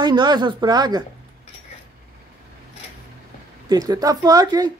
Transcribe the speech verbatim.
Ai, não, essas pragas. O T T tá forte, hein?